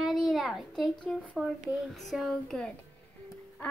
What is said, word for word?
Daddy, Daddy, thank you for being so good.